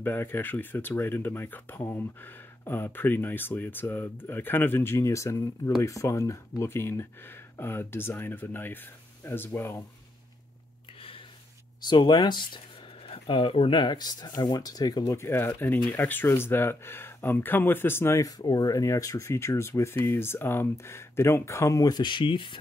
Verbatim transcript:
back actually fits right into my palm uh, pretty nicely. It's a, a kind of ingenious and really fun looking uh, design of a knife as well. So last uh, or next, I want to take a look at any extras that um, come with this knife or any extra features with these. Um, they don't come with a sheath.